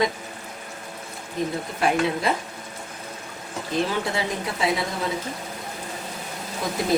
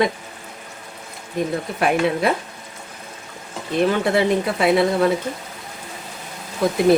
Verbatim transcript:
దీనిలోకి ఫైనల్గా ఏముంటుందండి, ఇంకా ఫైనల్గా మనకి కొత్తిమీర.